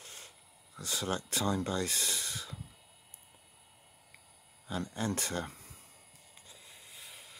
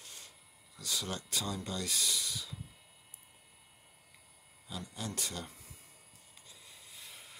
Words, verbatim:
select time base and enter.